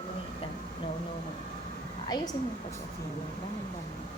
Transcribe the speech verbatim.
Lumitan. No, no, no. Ayusin mo po po. Dahan-dahan.